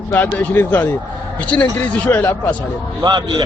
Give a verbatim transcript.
بعد عشرين ثانية. احكي لنا انجليزي شوي العب باس عليه. ما ابي